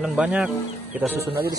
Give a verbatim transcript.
banyak, kita susun aja di